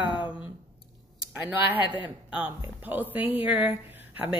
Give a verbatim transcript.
Um, I know I haven't um, been posting here. I've been